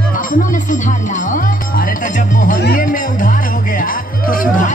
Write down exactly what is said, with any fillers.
अपनों में सुधार लाओ। अरे तो जब मोहल्ले में उधार हो गया तो सुधार